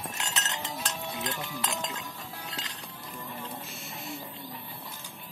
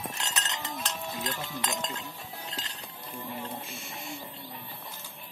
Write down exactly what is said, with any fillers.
Dia pas menjadi